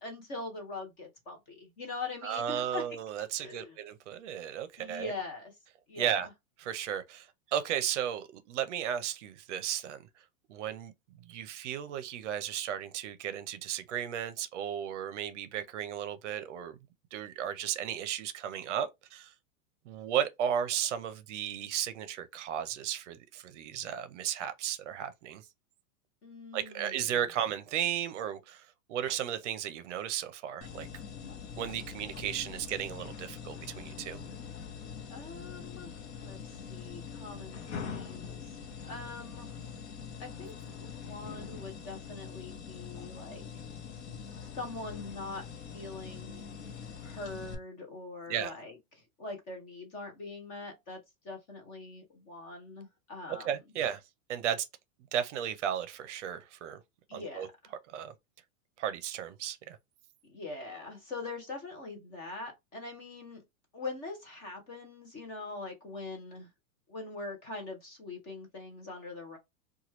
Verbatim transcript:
until the rug gets bumpy, you know what I mean? Like Oh, that's a good way to put it, okay. Yes, Yeah, yeah. for sure. Okay, so l let me ask you this then. When you feel like you guys are starting to get into disagreements or maybe bickering a little bit or there are just any issues coming up, what are some of the signature causes for the for these, uh, mishaps that are happening? Like, uh, is there a Mm. common theme, or what are some of the things that you've noticed so far? Like, when the communication is getting a little difficult between you two? Um, let's see, common themes. Um, I think one would definitely be like someone not feeling heard or Yeah. like like their needs aren't being met. That's definitely one. Okay, Um, yeah, and that's d definitely valid for sure for on yeah. both par uh, parties' terms, yeah. Yeah, so there's definitely that, and I mean, when this happens, you know, like when when we're kind of sweeping things under the rug